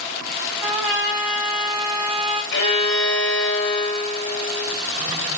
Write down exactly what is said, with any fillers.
(no speech)